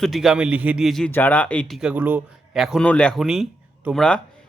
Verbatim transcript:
টিকা আমি লিখে দিয়েছি। যারা এই টিকাগুলো এখনও লেখনি তোমরা